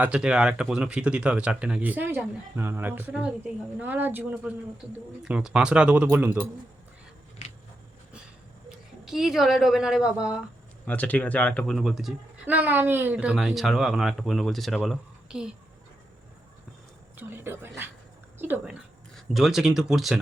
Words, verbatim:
আচ্ছা ঠিক আছে, আরেকটা প্রশ্ন ফি তো দিতে হবে, চারটে নাকি? আমি জানি না। না না আরেকটা পাঁচশো টাকা দিতেই হবে, না হলে আর জীবনে প্রশ্নের উত্তর দেবো না। পাঁচশো টাকা দেবো তো বললাম তো। কি জলে ডোবে না রে বাবা। আচ্ছা ঠিক আছে, আরেকটা প্রশ্ন বলতেছি। না না আমি এটা না ছাড়ো, এখন আরেকটা প্রশ্ন বলছি, সেটা বলো। কি জলে ডোবে না? কি ডোবে না? জ্বলছে কিন্তু পুড়ছে না।